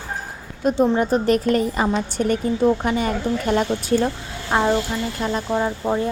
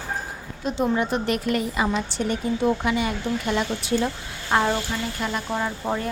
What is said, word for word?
তো তোমরা তো দেখলেই আমার ছেলে কিন্তু ওখানে একদম খেলা করছিল, আর ওখানে খেলা করার পরে